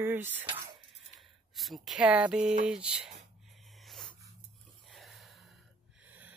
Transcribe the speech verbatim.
some cabbage,